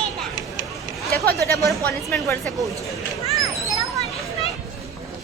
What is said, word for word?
ଦେଖ ତୋଟା ମୋର ପନିଶମେଣ୍ଟ କରି ସେ କହୁଛି